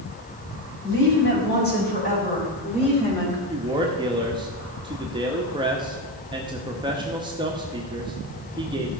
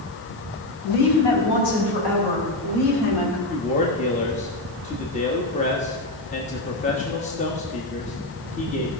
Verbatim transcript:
Leave him at once and forever. Leave him and reward dealers to the daily press and to professional stump speakers. He gave